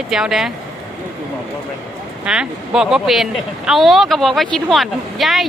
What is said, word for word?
เจ้าเด้อฮะบอกว่าเป็นเอาก็บอกว่าคิดหอดย้าย